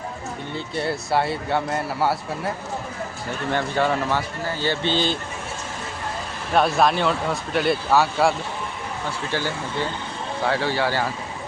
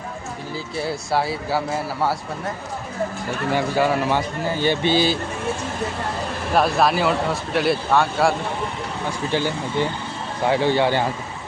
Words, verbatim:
दिल्ली के शाहिद गाह में नमाज़ पढ़ने, लेकिन मैं अभी जा रहा हूँ नमाज़ पढ़ने। ये भी राजधानी हॉस्पिटल है, आँख का हॉस्पिटल है। मुझे सारे लोग जा रहे हैं यहाँ से।